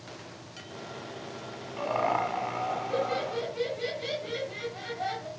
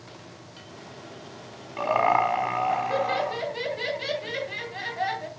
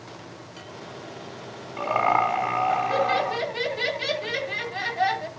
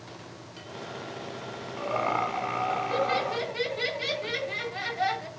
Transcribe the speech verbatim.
(no speech)